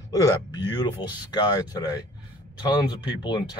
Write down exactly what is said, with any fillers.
Look at that beautiful sky today. Tons of people in town.